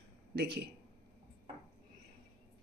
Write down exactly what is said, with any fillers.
देखिए